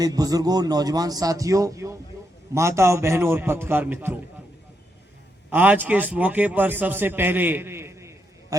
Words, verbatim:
बुजुर्गों, नौजवान साथियों, माताओं, बहनों और पत्रकार मित्रों, आज के इस मौके पर सबसे पहले